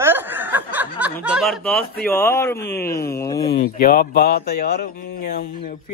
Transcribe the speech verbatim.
जबरदस्त यार, क्या बात है यार।